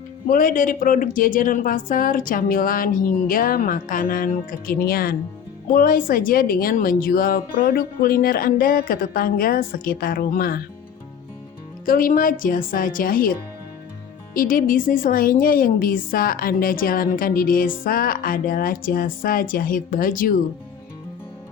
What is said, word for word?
mulai dari produk jajanan pasar, camilan, hingga makanan kekinian. Mulai saja dengan menjual produk kuliner Anda ke tetangga sekitar rumah. Kelima, jasa jahit. Ide bisnis lainnya yang bisa Anda jalankan di desa adalah jasa jahit baju.